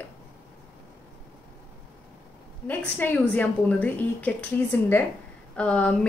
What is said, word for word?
next ഞാൻ use ചെയ്യാൻ പോകുന്നത് ഈ കെറ്റ്ലീസിൻ്റെ